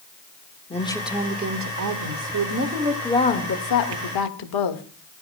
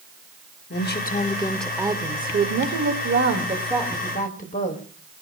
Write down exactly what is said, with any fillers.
Then she turned again to Agnes, who had never looked round but sat with her back to both.